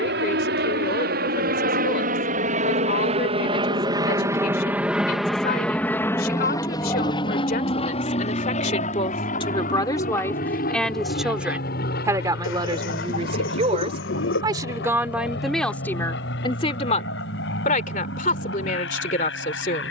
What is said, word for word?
great superiority over Missus Phillips. With all her advantages in education and society, she ought to have shown more gentleness and affection both to her brother's wife and his children. Had I got my letters when you received yours, I should have gone by the mail steamer and saved a month, but I cannot possibly manage to get off so soon.